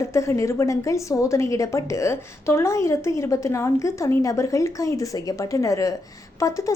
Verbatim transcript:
வர்த்தக நிறுவனங்கள் சோதனையிடப்பட்டு தொள்ளாயிரத்து இருபத்தி நான்கு தனிநபர்கள் கைது செய்யப்பட்டனர். பத்து